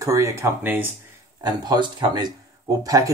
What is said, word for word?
courier companies and post companies will package